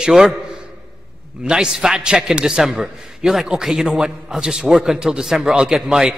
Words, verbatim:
Sure, nice fat check in December. You're like, okay, you know what? I'll just work until December. I'll get my